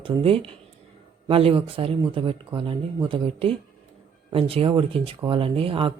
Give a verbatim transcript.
అవుతుంది. మళ్ళీ ఒకసారి మూత పెట్టుకోవాలండి. మూత పెట్టి మంచిగా ఉడికించుకోవాలండి. ఆకు